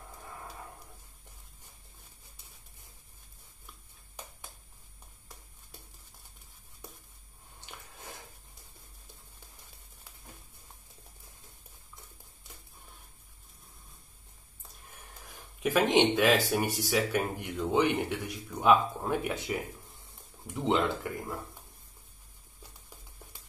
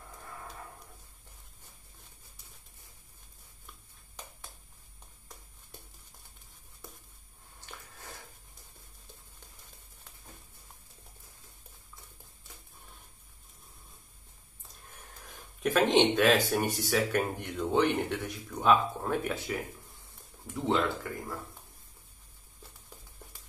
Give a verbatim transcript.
Che fa niente, eh, se mi si secca in viso, voi metteteci più acqua, a me piace dura la crema.